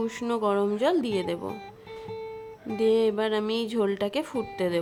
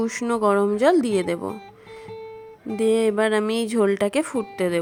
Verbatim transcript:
উষ্ণ গরম জল দিয়ে দেব। দিয়ে এবার আমি এই ঝোলটাকে ফুটতে দেব।